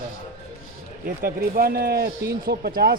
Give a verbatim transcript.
ये तकरीबन तीन सौ पचास